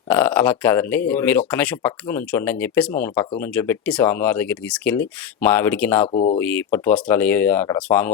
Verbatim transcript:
అలా కాదండి, మీరు ఒక్క నిమిషం పక్కకు నుంచోండి అని చెప్పేసి మమ్మల్ని పక్కకు నుంచోబెట్టి స్వామివారి దగ్గర తీసుకెళ్ళి మా ఆవిడికి నాకు ఈ పట్టు వస్త్రాలు అక్కడ స్వామి